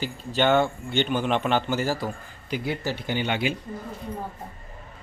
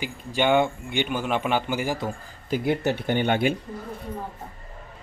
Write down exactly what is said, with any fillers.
ते ज्या गेटमधून आपण आतमध्ये जातो ते गेट त्या ठिकाणी लागेल.